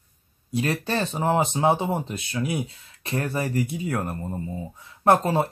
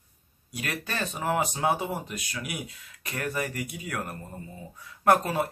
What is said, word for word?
入れて、そのままスマートフォンと一緒に掲載できるようなものも、まあこの